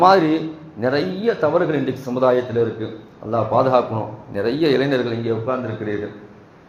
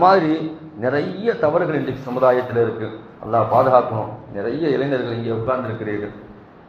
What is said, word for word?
மாதிரி நிறைய தவறுகள் இன்றைக்கு சமுதாயத்தில் இருக்குது. அல்லாஹ் பாதுகாக்கணும். நிறைய இளைஞர்கள் இங்கே உட்கார்ந்துருக்கிறீர்கள்.